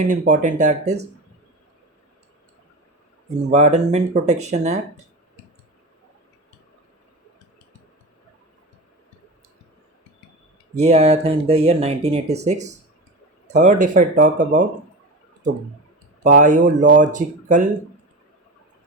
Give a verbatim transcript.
Second important act is Environment Protection Act. ये आया था in the year nineteen eighty-six. Third, if I talk about तो biological